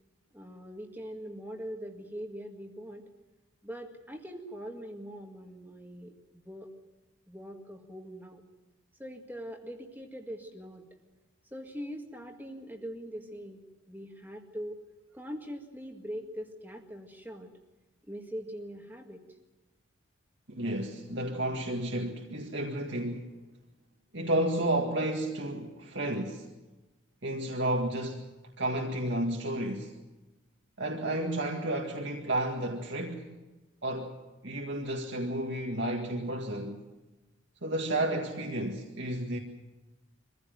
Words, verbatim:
Uh, we can model the behavior we want, but I can call my mom on my wo- walk home now. So it uh, dedicated a slot. So she is starting uh, doing the same. We had to consciously break the scatter short messaging habit. Yes, that conscious shift is everything. It also applies to friends. Instead of just commenting on stories, and I am trying to actually plan the trip or even just a movie night in person. So the shared experience is the